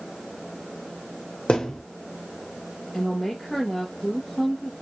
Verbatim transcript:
And I'll make her enough blue plum